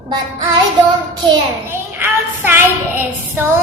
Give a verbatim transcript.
But I don't care. Playing outside is so